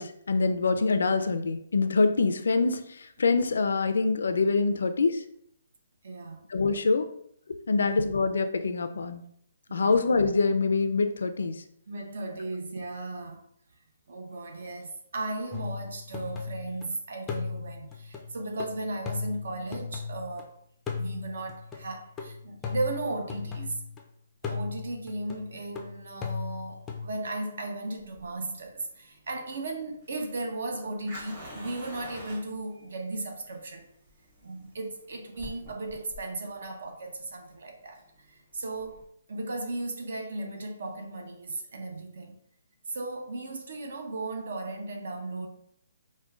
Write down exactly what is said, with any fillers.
and then watching adults only in the thirties. Friends, Friends. Uh, I think uh, they were in thirties, Yeah. the whole show, and that is what they are picking up on. Housewives, they are maybe mid thirties. Mid thirties, yeah. Oh God, yes. I watched uh, Friends, I tell you when. So, because when I was in college, uh, we were not, ha- there were no O T Ts. O T T came in uh, when I, I went into masters. And even if there was O T T, we were not able to get the subscription. It's it being a bit expensive on our pockets or something like that. So because we used to get limited pocket monies and everything, so we used to you know go on torrent and download